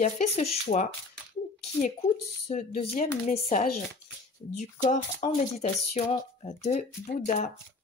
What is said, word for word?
qui a fait ce choix, qui écoute ce deuxième message du corps en méditation de Bouddha.